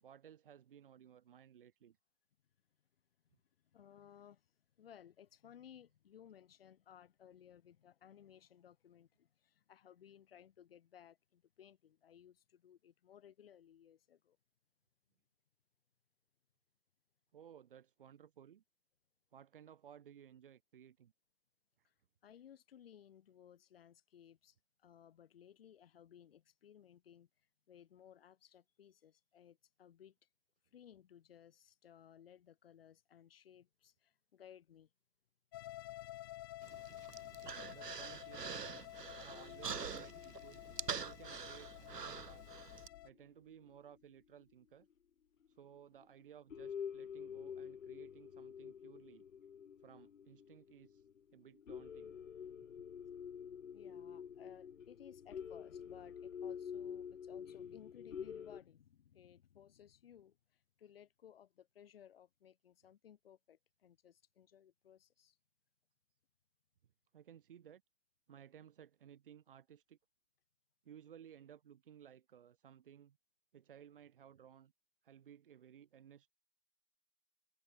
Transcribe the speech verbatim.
What else has been on your mind lately? Uh, well, it's funny you mentioned art earlier with the animation documentary. I have been trying to get back into painting. I used to do it more regularly years ago. Oh, that's wonderful. What kind of art do you enjoy creating? I used to lean towards landscapes, uh, but lately I have been experimenting with more abstract pieces. It's a bit freeing to just uh, let the colors and shapes guide me. That sounds lovely. I have always admired people who can create abstract art. I tend to be more of a literal thinker, so the idea of just letting go and creating something purely from instinct is a bit daunting. Yeah, uh, it is at first, but it also it's also incredibly rewarding. It forces you to let go of the pressure of making something perfect and just enjoy the process. I can see that my attempts at anything artistic usually end up looking like uh, something a child might have drawn, albeit a very earnest